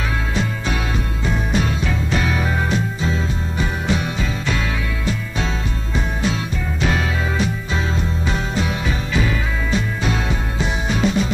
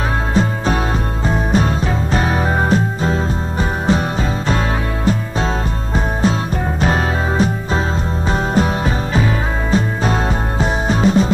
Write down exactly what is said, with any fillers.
(no speech)